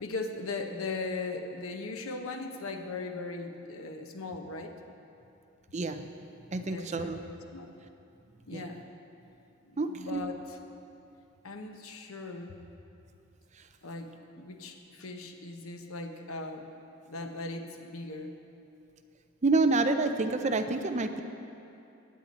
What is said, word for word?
Because the the the usual one it's like very very uh, small, right? Yeah, I think Very so. small, small. Yeah. Yeah, Okay. but I'm not sure like which fish is this like uh that that it's bigger. You know, now that I think of it, I think it might